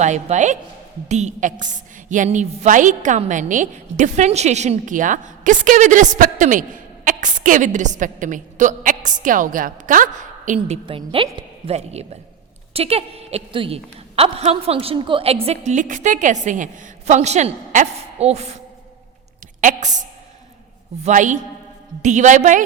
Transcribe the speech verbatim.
Y by D x, यानी y का मैंने डिफ्रेंशिएशन किया किसके विद रिस्पेक्ट में, x के विद रिस्पेक्ट में, तो x क्या हो गया आपका इंडिपेंडेंट वेरिएबल। ठीक है, एक तो ये। अब हम फंक्शन को एग्जैक्ट लिखते कैसे हैं, function f of x y dy by